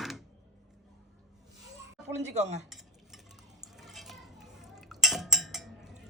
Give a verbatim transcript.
புளிஞ்சிக்கோங்க.